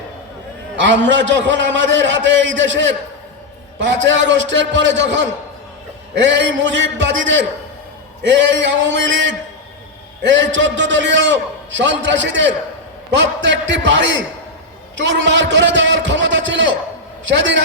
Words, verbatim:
আমরা যখন আমাদের হাতে এই দেশের পাঁচই আগস্টের পরে যখন এই মুজিববাদীদের, এই আওয়ামী লীগ, এই চোদ্দ দলীয় সন্ত্রাসীদের প্রত্যেকটি বাড়ি চুরমার করে দেওয়ার ক্ষমতা ছিল, সেদিন